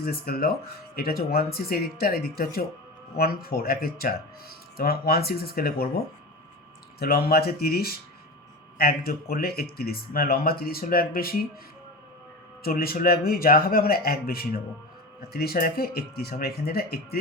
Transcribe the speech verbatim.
Scale দাও, এটা হচ্ছে ওয়ান সিক্স এই দিকটা, আর এই দিকটা হচ্ছে ওয়ান ফোর একের চার, তোমার ওয়ান সিক্স স্কেলে করবো। তো লম্বা আছে তিরিশ, এক যোগ করলে একত্রিশ, মানে লম্বা তিরিশ হলো এক বেশি, চল্লিশ হলো এক বেশি, যা হবে আমরা এক বেশি নেবো, আর তিরিশ আর একে একত্রিশ, আমরা এখানে এটা একত্রিশ